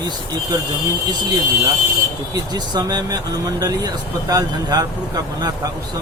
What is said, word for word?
बीस एकड़ जमीन इसलिए मिला क्योंकि जिस समय में अनुमंडलीय अस्पताल झंझारपुर का बना था उस समय